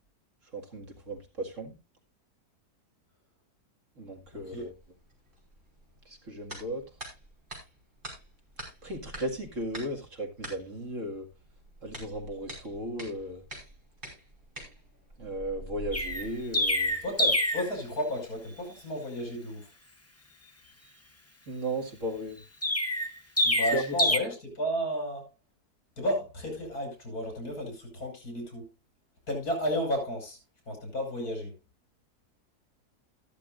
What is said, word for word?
Je suis en train de découvrir une petite passion. Donc, Ok. euh, qu'est-ce que j'aime d'autre? Après, les trucs classiques, euh, ouais, sortir avec mes amis, euh, aller dans un bon resto, euh, euh, voyager. euh. Toi, t'as- toi, ça, j'y crois pas, tu vois. T'aimes pas forcément voyager de ouf. Non, c'est pas vrai. Bah, je sais pas, en voyage, t'es pas. T'es pas très très hype, tu vois. Genre, t'aimes bien faire des trucs tranquilles et tout. T'aimes bien aller en vacances. Je pense, t'aimes pas voyager.